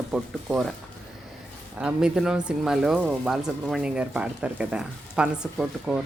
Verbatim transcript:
పొట్టు కూర. మిథునం సినిమాలో బాలసుబ్రహ్మణ్యం గారు పాడతారు కదా, పనస పొట్టు కూర